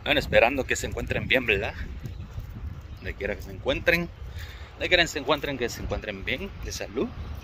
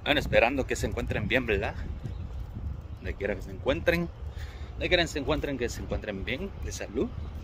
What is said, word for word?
Bueno, esperando que se encuentren bien, ¿verdad? Donde quiera que se encuentren. Donde quiera que se encuentren, que se encuentren bien, de salud.